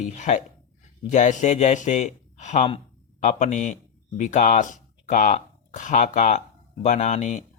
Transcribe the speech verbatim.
है। जैसे जैसे हम अपने विकास का खाका बनाने